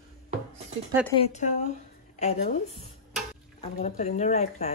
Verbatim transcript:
Sweet potato, edibles. I'm gonna put in the rye plant.